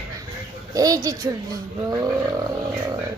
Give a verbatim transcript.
এই যে চল্লিশ ব্রো